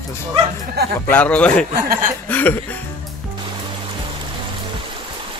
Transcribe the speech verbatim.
Maklaro, bay.